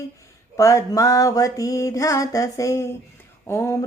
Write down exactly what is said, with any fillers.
Padmavati ध्यातसे. Om